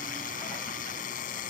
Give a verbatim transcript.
(no speech)